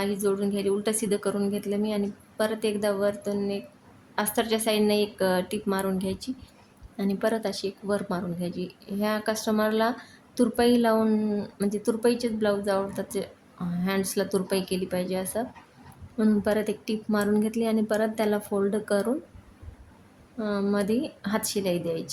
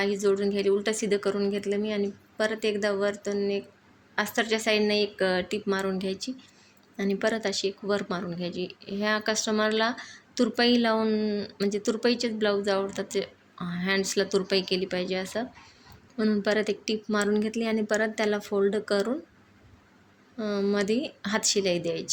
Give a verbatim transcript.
ही जोडून घ्यायची, उलटा सिधं करून घेतलं मी आणि परत एकदा वरतून एक अस्तरच्या साईडने एक टीप मारून घ्यायची आणि परत अशी एक वर मारून घ्यायची. ह्या कस्टमरला तुरपाई लावून म्हणजे तुरपाईचेच ब्लाऊज आवडतात, ते हँड्सला तुरपाई केली पाहिजे असं म्हणून परत एक टीप मारून घेतली आणि परत त्याला फोल्ड करून मध्ये हात शिलाई द्यायची.